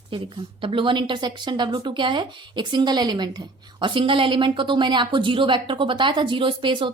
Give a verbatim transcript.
ये देखा W one intersection W two क्या है, एक सिंगल एलिमेंट है, और सिंगल एलिमेंट को तो मैंने आपको जीरो वेक्टर को बताया था, जीरो स्पेस